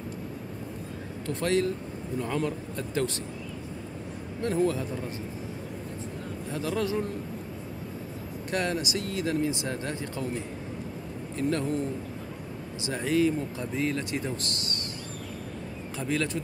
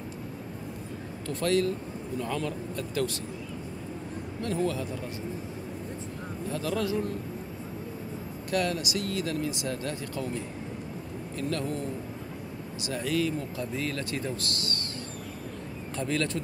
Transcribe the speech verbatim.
طفيل بن عمرو الدوسي. من هو هذا الرجل؟ هذا الرجل كان سيدا من سادات قومه، إنه زعيم قبيلة دوس. قبيلة